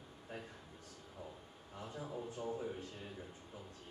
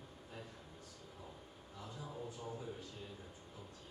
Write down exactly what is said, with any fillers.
在谈的时候，然后像欧洲会有一些人主动提